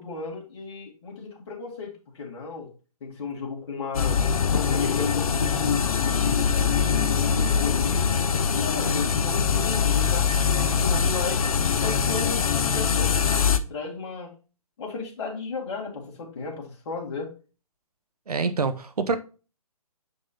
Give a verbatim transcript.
ano e muita gente com preconceito, porque não, tem que ser um jogo com uma... Traz uma, uma felicidade de jogar, né? Passar seu tempo, passar seu lazer. É, então, o, pro-